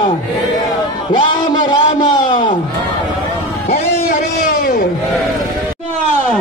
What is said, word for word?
Ram Ram Hare Hare